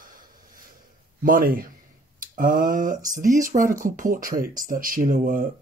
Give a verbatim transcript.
Money. Uh, so these radical portraits that Sheila were